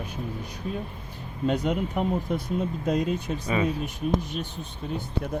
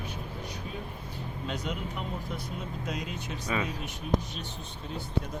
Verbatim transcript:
Şimdi şu mezarın tam ortasında bir daire içerisinde evet. yerleştirilmiş Jesus Christ ya da